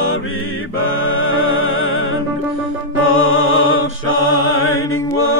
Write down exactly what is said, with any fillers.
Band, of shining world.